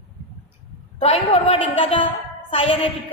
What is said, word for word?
drawing बोर्डवर डिंकाच्या साहाय्याने चिटकवले